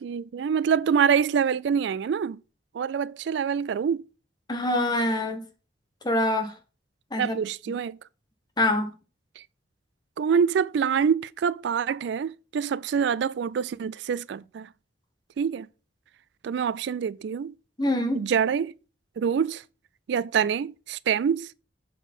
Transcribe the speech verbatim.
ठीक है, मतलब तुम्हारा इस लेवल के नहीं आएंगे ना, और अच्छे लेवल करूँ। हाँ यार, थोड़ा मैं ऐसा। पूछती हूँ एक। हाँ। कौन सा प्लांट का पार्ट है जो सबसे ज्यादा फोटोसिंथेसिस करता है? ठीक है, तो मैं ऑप्शन देती हूँ। हम्म। जड़ें, रूट्स, या तने, स्टेम्स।